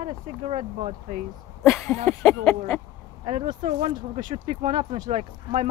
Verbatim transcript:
had a cigarette butt phase. Now she's over. And it was so wonderful because she would pick one up and she's like, my